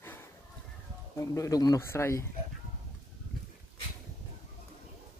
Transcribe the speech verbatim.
đội đụng nộp sậy